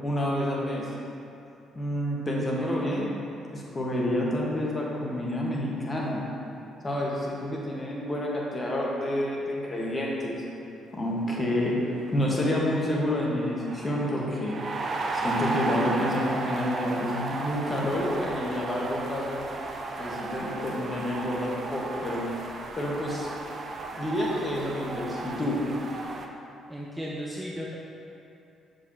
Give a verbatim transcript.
Una vez al mes. Mm, pensándolo bien, escogería tal vez la comida americana. ¿Sabes? Siento que tiene buena cantidad de, de ingredientes. Aunque no estaría muy seguro de mi decisión porque siento que la verdad es muy calórica y a largo plazo pues sí te terminaría engordando un poco. Pero, pero pues diría que es lo que es. ¿Y tú? Entiendo, sí, yo